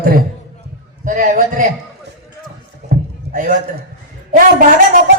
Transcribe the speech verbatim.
ಸರಿ ಐವತ್ರಿ ಐವತ್ರಿ ಏ ಬಾಳೆ